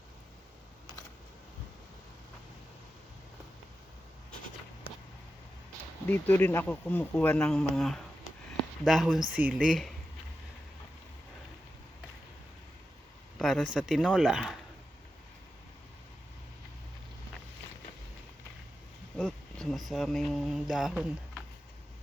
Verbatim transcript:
Dito rin ako kumukuha ng mga dahon sili para sa tinola. Oh, sumasama yung dahon.